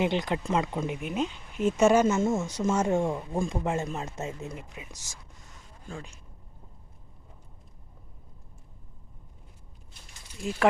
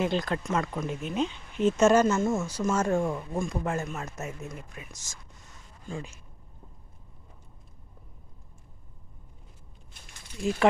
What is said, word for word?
ಈಗಲೇ ಕಟ್ ಮಾಡ್ಕೊಂಡಿದ್ದೀನಿ. ಈ ಥರ ನಾನು ಸುಮಾರು ಗುಂಪು ಬಾಳೆ ಮಾಡ್ತಾಯಿದ್ದೀನಿ ಫ್ರೆಂಡ್ಸ್. ನೋಡಿ, ಈ